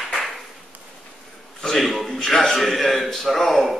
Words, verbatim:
Sì, grazie, eh, sarò